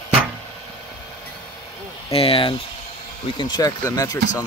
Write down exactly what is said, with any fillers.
And we can check the metrics on